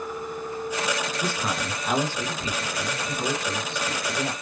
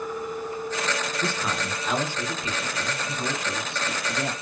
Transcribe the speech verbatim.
This time, Alice was a fugitive and waited to speak to Dale.